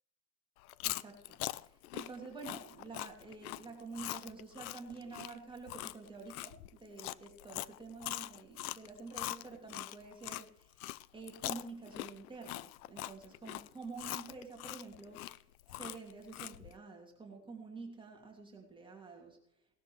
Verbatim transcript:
Exacto. Entonces, bueno, la, eh, la comunicación social también abarca lo que te conté ahorita, de, de todo este tema de, de las empresas, pero también puede ser eh, comunicación interna. Entonces, como, como una empresa, por ejemplo, se vende a sus empleados, cómo comunica a sus empleados,